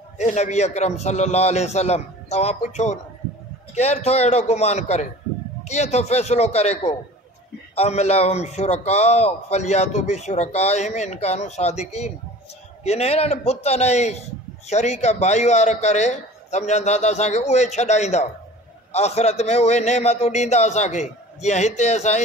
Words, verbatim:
ए नबी अकरम सल्लल्लाहु अलैहि वसल्लम तव्हां पुछो केर थो अहिड़ो गुमान करे, कीअं थो फ़ैसिलो करे को। अम लहुम शुरका फलियातु बिशुरकाइहिम इन कानू सादिकीन, किन हिननि बुतनि ऐं शरीक भाईवार करे सम्झनि था त असांखे उहे छॾाईंदा, आख़िरत में उहे नेमतूं ॾींदा असांखे, जीअं हिते असां